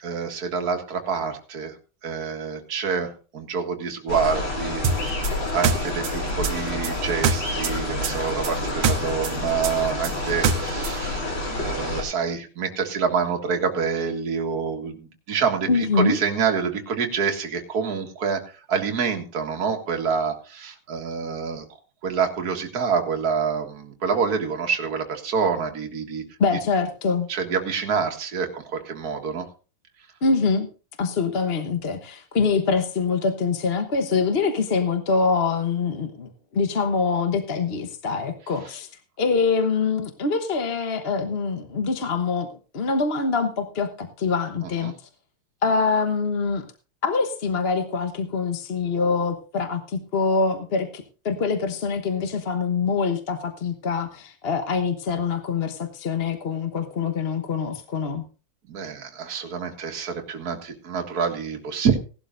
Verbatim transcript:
ehm, se dall'altra parte, ehm, c'è un gioco di sguardi, anche dei piccoli gesti, che ne so, da parte della donna, anche, ehm, sai, mettersi la mano tra i capelli o diciamo dei piccoli Mh-mh. segnali o dei piccoli gesti che comunque alimentano, no, quella ehm, quella curiosità, quella mhmm, quella voglia di conoscere quella persona, di di di Beh, di certo. cioè di avvicinarsi, ecco, in qualche modo, no? Mh-mh. Assolutamente. Quindi presti molto attenzione a questo. Devo dire che sei molto, mhmm, diciamo dettaglista, ecco. Ehm, invece, uhm, diciamo, una domanda un po' più accattivante. Mh-mh. Uhm, avresti magari qualche consiglio pratico per chi per quelle persone che invece fanno molta fatica, uhm, a iniziare una conversazione con qualcuno che non conoscono? Beh, assolutamente essere più nati naturali possi